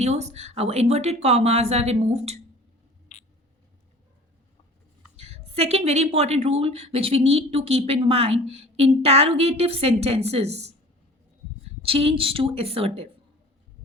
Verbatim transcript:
values, our inverted commas are removed. Second very important rule which we need to keep in mind, interrogative sentences change to assertive.